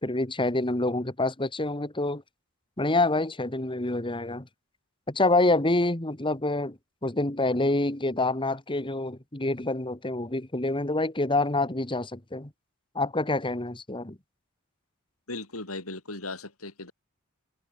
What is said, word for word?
फिर भी छः दिन हम लोगों के पास बचे होंगे तो बढ़िया है भाई, छः दिन में भी हो जाएगा। अच्छा भाई, अभी मतलब अ, कुछ दिन पहले ही केदारनाथ के जो गेट बंद होते हैं वो भी खुले हुए हैं, तो भाई केदारनाथ भी जा सकते हैं। आपका क्या कहना है इसके बारे में? बिल्कुल भाई, बिल्कुल जा सकते हैं।